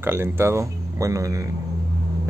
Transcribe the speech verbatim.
calentado, bueno, en,